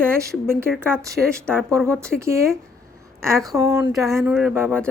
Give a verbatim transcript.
শেষ, ব্যাংকের কাজ শেষ। তারপর হচ্ছে গিয়ে এখন জাহানুরের বাবা